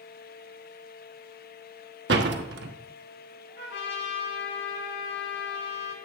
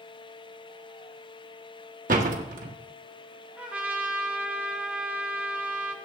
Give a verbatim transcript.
(no speech)